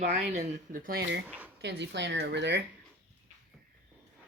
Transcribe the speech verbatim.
Combine and the planter, Kenzie planter over there.